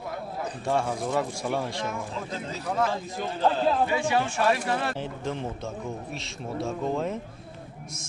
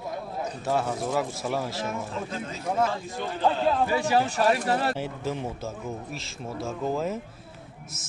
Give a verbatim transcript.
ده هزارا گو سلام شما دو مدگو ایش مدگو